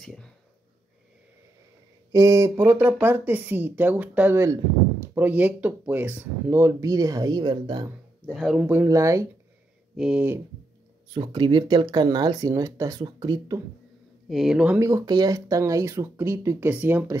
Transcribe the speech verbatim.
Eh, por otra parte, si te ha gustado el proyecto, pues no olvides ahí, ¿verdad? Dejar un buen like, eh, suscribirte al canal si no estás suscrito. Eh, los amigos que ya están ahí suscritos y que siempre